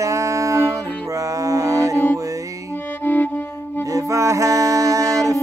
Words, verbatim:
down and ride away. If I had a